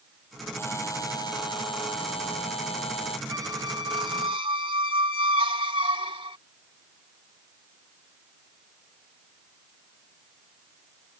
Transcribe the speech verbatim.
(no speech)